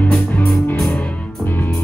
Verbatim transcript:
(no speech)